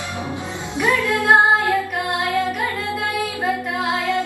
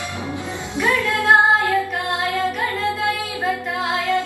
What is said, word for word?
गणनायकाय गणदैवताय